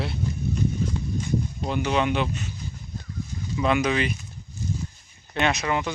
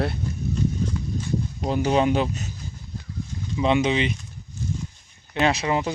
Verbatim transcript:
বন্ধু বান্ধব বান্ধবী আসার মতো